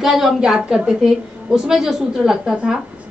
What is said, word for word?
का जो हम याद करते थे उसमें जो सूत्र लगता था